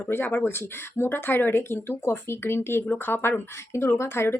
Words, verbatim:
তারপরে যে আবার বলছি, মোটা থাইরয়েডে কিন্তু কফি, গ্রিন টি এগুলো খাওয়া পারুন, কিন্তু রোগা থাইরয়েডে